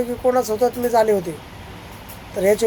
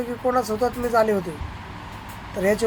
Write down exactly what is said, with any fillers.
की कोणाच होतं तुम्ही झाले होते तर ह्याचे